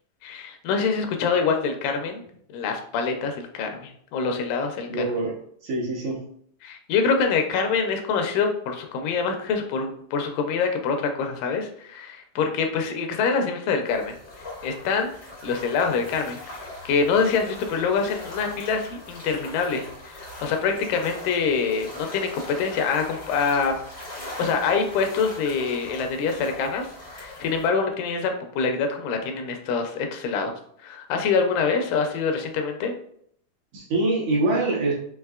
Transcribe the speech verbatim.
No sé si has escuchado igual del Carmen, las paletas del Carmen o los helados del Carmen. No, sí, sí, sí. Yo creo que en el Carmen es conocido por su comida, más que por, por su comida que por otra cosa, ¿sabes? Porque pues están en las fiestas del Carmen, están los helados del Carmen, que no sé si has visto, pero luego hacen una fila así interminable. O sea, prácticamente no tienen competencia. A com- a- o sea, hay puestos de heladerías cercanas, sin embargo no tienen esa popularidad como la tienen estos, estos helados. ¿Ha sido alguna vez o ha sido recientemente? Sí, igual.